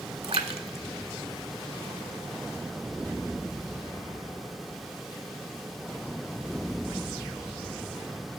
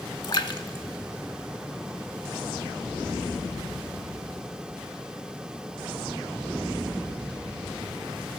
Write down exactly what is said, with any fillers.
(no speech)